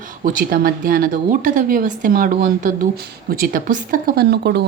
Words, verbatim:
ಉಚಿತ ಮಧ್ಯಾಹ್ನದ ಊಟದ ವ್ಯವಸ್ಥೆ ಮಾಡುವಂಥದ್ದು, ಉಚಿತ ಪುಸ್ತಕವನ್ನು ಕೊಡುವ